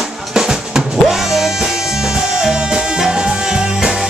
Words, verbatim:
(no speech)